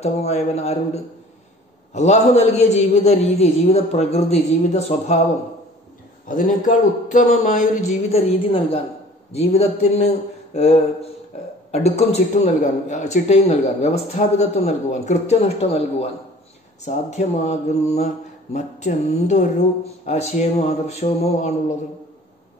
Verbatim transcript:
ഉത്തമമായവൻ ആരുണ്ട്? അള്ളാഹു നൽകിയ ജീവിത രീതി, ജീവിത പ്രകൃതി, ജീവിത സ്വഭാവം, അതിനേക്കാൾ ഉത്തമമായൊരു ജീവിത രീതി നൽകാൻ, ജീവിതത്തിന് അടുക്കും ചിട്ടും നൽകാൻ, ചിട്ടയും നൽകാൻ, വ്യവസ്ഥാപിതത്വം നൽകുവാൻ, കൃത്യനിഷ്ഠ നൽകുവാൻ സാധ്യമാകുന്ന മറ്റെന്തൊരു ആശയമോ ആദർശമോ ആണുള്ളത്?